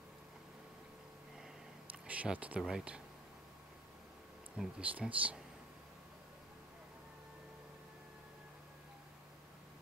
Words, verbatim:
A shot to the right in the distance.